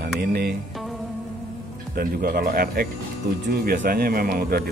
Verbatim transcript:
Dan ini dan juga kalau R X tujuh biasanya memang udah di